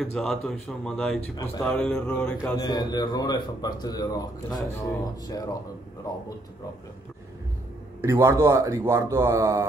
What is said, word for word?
Esatto, insomma, dai, ci può Vabbè, stare l'errore, cazzo. L'errore fa parte del rock, eh, se no, sì. se è ro robot proprio. Riguardo a, riguardo a